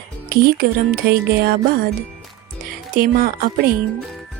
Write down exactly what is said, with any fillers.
ઘી ગરમ થઈ ગયા બાદ તેમાં આપણે